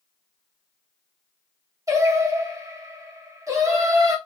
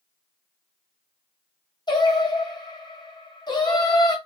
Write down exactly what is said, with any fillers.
(no speech)